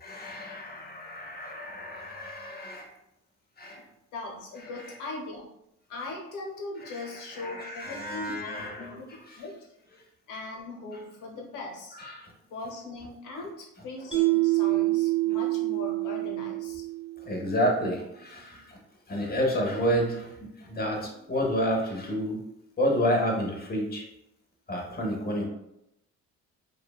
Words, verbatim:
That's a good idea. I tend to just show everything right into the pot and hope for the best. Portioning and freezing sounds much more organized. Exactly. And it helps avoid that what do I have to do? What do I have in the fridge? Uh, panic on it.